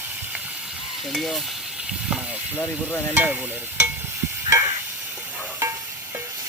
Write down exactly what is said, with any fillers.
சரியா கிளறி விடுற நல்லது போல இருக்கு.